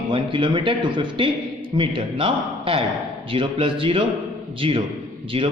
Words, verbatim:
one kilometer two hundred fifty meter. Now add zero plus zero, zero, zero